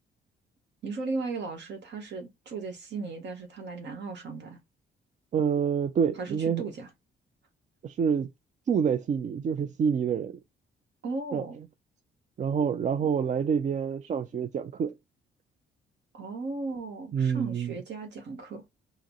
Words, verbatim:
你说另外一个老师他是住在悉尼，但是他来南澳上班，呃，对，还是应该是去度假？是住在悉尼，就是悉尼的人，然哦然后然后来这边上学讲课。哦，上学嗯加讲课，